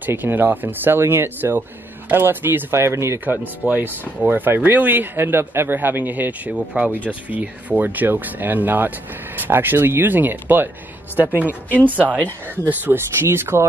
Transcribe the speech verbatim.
taking it off and selling it, so I left these if I ever need to cut and splice, or if I really end up ever having a hitch, it will probably just be for jokes and not actually using it. But stepping inside the Swiss cheese car,